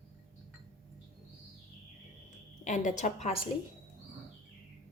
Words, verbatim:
and the chopped parsley.